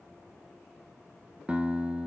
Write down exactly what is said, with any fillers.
(no speech)